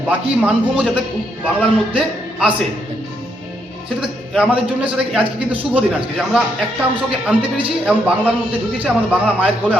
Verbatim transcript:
বাকি মানভূমও যাতে বাংলার মধ্যে আসে, সেটা আমাদের জন্য সেটা আজকে কিন্তু শুভ দিন আজকে, যে আমরা একটা অংশকে আনতে পেরেছি এবং বাংলার মধ্যে ঢুকেছি, আমাদের বাংলা মায়ের কোলে